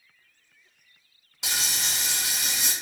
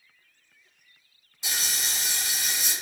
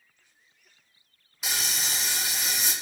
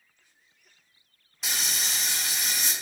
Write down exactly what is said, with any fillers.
(no speech)